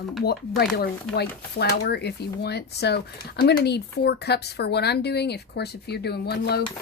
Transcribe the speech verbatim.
what regular white flour if you want. So I'm going to need four cups for what I'm doing. Of course, if you're doing one loaf,